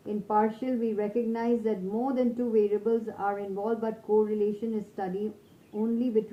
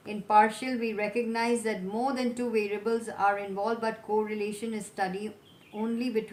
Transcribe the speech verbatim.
In partial, we recognize that more than two variables are involved, but correlation is studied only between